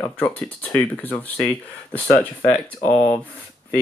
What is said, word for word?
I've dropped it to two because obviously the search effect of